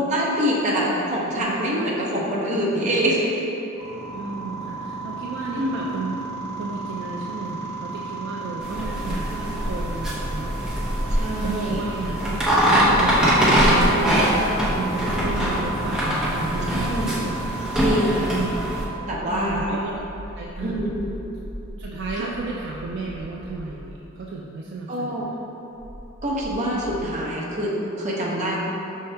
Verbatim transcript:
ใต้ปีกแต่แบบของฉันไม่เหมือนกับของคนอื่นนี่เองอืมค่ะเราคิดว่านี่แบบคนคนมีเจเนอเรชันหนึ่งเราจะคิดว่าเออว่ามันเป็นโตเป็นใช่แต่ว่าสุดท้ายเราก็ได้ถามคุณแม่ไหมว่าทำไมเขาถึงไม่สนับสนุนก็คิดว่าสุดท้ายคือเคยจำได้